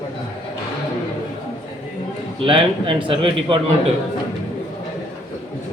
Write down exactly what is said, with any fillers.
land and survey department